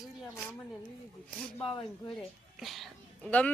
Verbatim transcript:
વિડીયોમાં અમને લીધી દૂધ બાવાની ઘરે ગમે